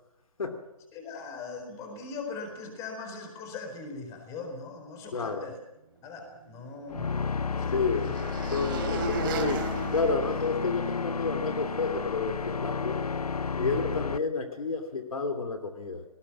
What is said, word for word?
Era un poquillo, pero es que, es que además es cosa de civilización, ¿no? No son gente de Claro, nada, no. sí, son, es que tienen, claro, no, es que yo tengo un amigo, Ernesto Fede, pero de Finlandia, y él también aquí ha flipado con la comida.